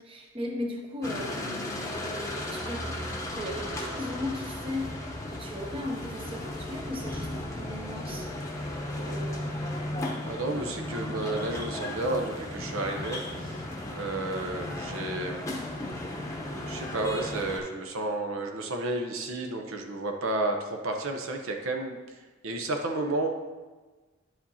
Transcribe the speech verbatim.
Mais, mais du coup, euh, tu vois, comment tu fais, tu repères un peu les aventures ou c'est juste en compétence? Ah non, je sais que bah, là, je me sens bien, là, depuis que je suis arrivé. Euh, j'ai, je sais pas, ouais, je me sens, je me sens bien ici, donc je me vois pas trop partir. Mais c'est vrai qu'il y a quand même, il y a eu certains moments